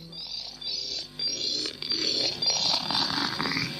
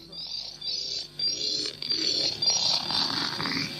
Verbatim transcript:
(no speech)